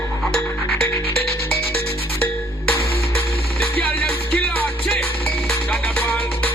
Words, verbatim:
(no speech)